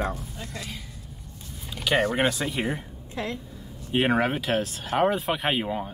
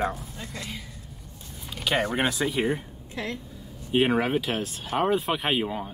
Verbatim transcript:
That one. Okay. Okay, we're gonna sit here. Okay. You're gonna rev it to however the fuck how you want.